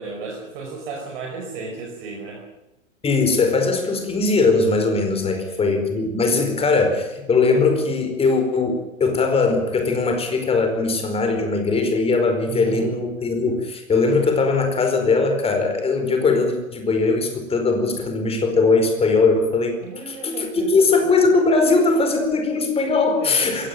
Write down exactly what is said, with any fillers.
lembro. Acho que foi um sucesso mais recente, assim, né? Isso, é, faz acho que uns quinze anos mais ou menos, né, que foi. Mas, cara, eu lembro que eu, eu tava, porque eu tenho uma tia que ela é missionária de uma igreja e ela vive ali no Peru. Eu lembro que eu tava na casa dela, cara, eu, um dia acordando de manhã, eu escutando a música do Michel Teló em espanhol, eu falei, que, que, que, que que essa coisa do Brasil tá fazendo aqui em espanhol?